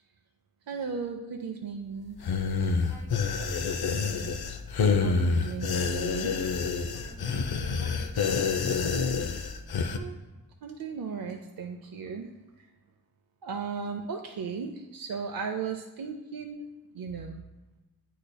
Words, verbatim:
Hello, good evening. How are you doing today? I'm doing all right, thank you. Um, okay, so I was thinking, you know,